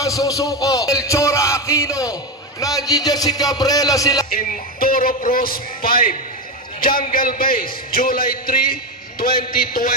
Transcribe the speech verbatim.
Susuko, El Chora Aquino, nandiyan si Gabriela sila. Enduro Cross five, Jungle Base, July three, twenty twenty.